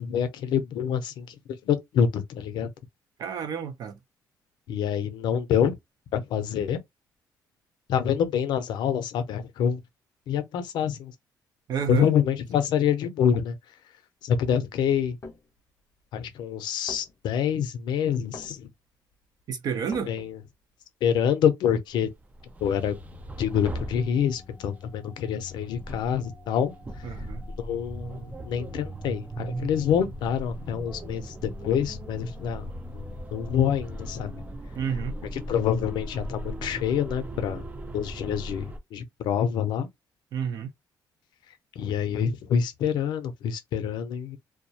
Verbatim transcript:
Foi aquele boom assim que fechou tudo, tá ligado? Caramba, cara. E aí não deu pra fazer. Tava indo bem nas aulas, sabe? Acho que eu ia passar, assim. Aham. Provavelmente passaria de boa, né? Só que daí eu fiquei, acho que uns dez meses Esperando? bem, esperando, porque eu era de grupo de risco, então também não queria sair de casa e tal. Aham. Não, nem tentei. Acho que eles voltaram até uns meses depois, mas eu falei, ah, não vou ainda, sabe? Uhum. Porque provavelmente já tá muito cheio, né, para os dias de, de prova lá. Uhum. E aí eu fui esperando, fui esperando e